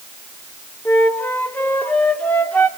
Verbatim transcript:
(no speech)